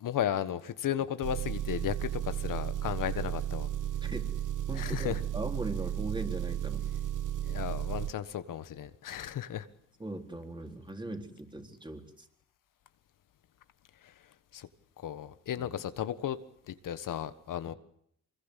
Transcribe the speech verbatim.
もはやあの普通の言葉すぎて略とかすら考えてなかったわ。本当か青森の方言じゃないかな。いやワンチャンそうかもしれん。そうだったらおもろいの。初めて聞いたやつ、上質。そっか。えなんかさタバコって言ったらさあの